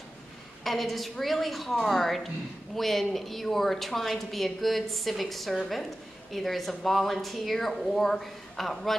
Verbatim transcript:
And it is really hard when you're trying to be a good civic servant, either as a volunteer or uh, running